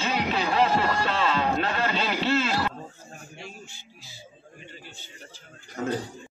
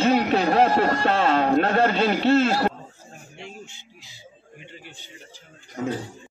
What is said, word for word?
के वो पुख्ता नगर जिनकी